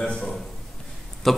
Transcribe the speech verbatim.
Let's go.